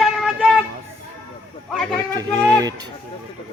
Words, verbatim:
hit